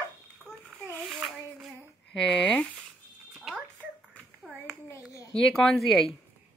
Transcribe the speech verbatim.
है। ये कौन सी आई?